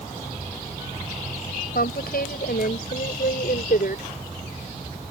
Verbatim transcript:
Complicated and infinitely embittered.